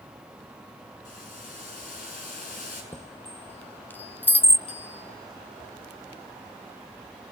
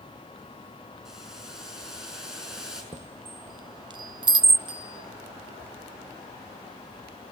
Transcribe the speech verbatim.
(no speech)